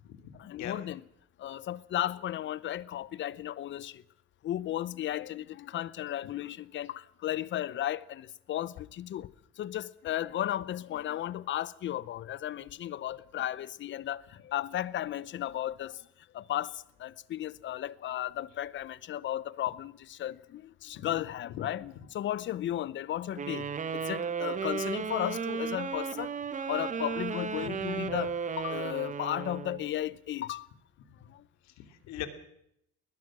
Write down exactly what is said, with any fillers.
And more Yeah. than uh, some last point I want to add copyright and ownership. Who owns A I generated content regulation can clarify right and responsibility too. So just uh, one of this point I want to ask you about, as I'm mentioning about the privacy and the uh, fact I mentioned about this uh, past experience, uh, like uh, the fact I mentioned about the problem this uh, girl have, right? So what's your view on that? What's your take? Is it uh, concerning for us too as a person or a public who are going to be the uh, part of the A I age? Look,